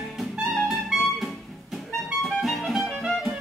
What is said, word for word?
(no speech)